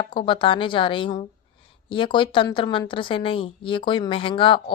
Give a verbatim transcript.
आपको बताने जा रही हूँ ये कोई तंत्र मंत्र से नहीं, ये कोई महंगा